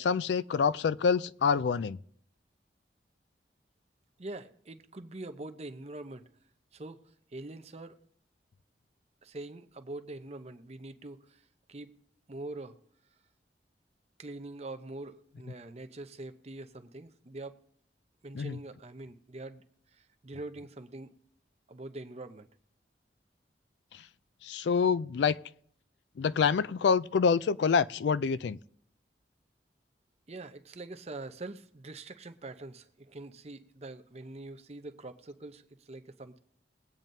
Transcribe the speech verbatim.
Some say crop circles are warning. Yeah, it could be about the environment. So aliens are saying about the environment. We need to keep more uh, cleaning or more na- nature safety or something. They are mentioning. uh, I mean, they are denoting something about the environment. So, like, the climate could, call, could also collapse. What do you think? Yeah, it's like a s- self-destruction patterns. You can see the when you see the crop circles, it's like a something.